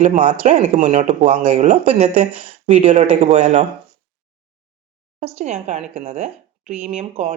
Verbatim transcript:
മാത്രമേ എനിക്ക് മുന്നോട്ട് പോകാൻ കഴിയുള്ളൂ. അപ്പോൾ ഇന്നത്തെ വീഡിയോയിലോട്ടേക്ക് പോയാലോ. ഫസ്റ്റ് ഞാൻ കാണിക്കുന്നത് പ്രീമിയം ക്വാളിറ്റി